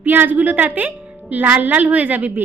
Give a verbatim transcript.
পেঁয়াজগুলো তাতে লাল লাল হয়ে যাবে।